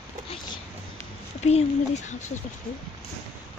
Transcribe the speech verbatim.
अभी हम लोग इस हाउस पर